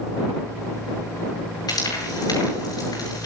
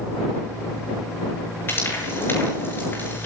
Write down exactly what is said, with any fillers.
(no speech)